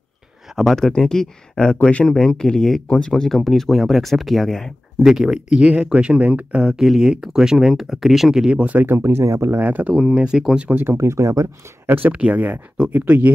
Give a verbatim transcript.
अब बात करते हैं कि क्वेश्चन बैंक के लिए कौन सी कौन सी कंपनीज़ को यहाँ पर एक्सेप्ट किया गया है। देखिए भाई, ये है क्वेश्चन बैंक के लिए, क्वेश्चन बैंक क्रिएशन के लिए बहुत सारी कंपनीज ने यहाँ पर लगाया था, तो उनमें से कौन सी कौन सी कंपनीज को यहाँ पर एक्सेप्ट किया गया है। तो एक तो ये